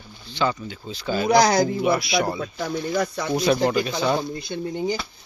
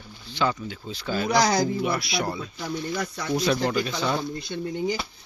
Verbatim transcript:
साथ में देखो इसका पूरा हैवी वर्क का दुपट्टा मिलेगा, साथ में इसका कलर कॉम्बिनेशन मिलेंगे